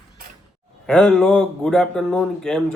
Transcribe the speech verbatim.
Hello, good afternoon. કેમ છો